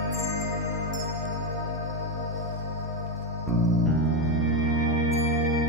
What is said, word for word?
(no speech)